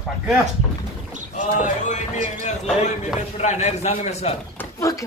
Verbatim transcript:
Pacă? Oi, oi, mie, mie, oi, mie, mie, prea, n-ai râzang, mie, sar.